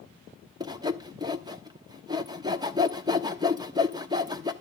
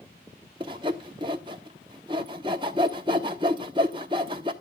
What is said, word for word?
(no speech)